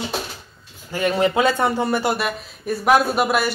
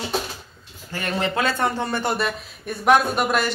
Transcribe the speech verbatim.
tak jak mówię, polecam tą metodę, jest bardzo dobra,